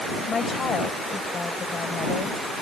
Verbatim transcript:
"My child," replied the godmother.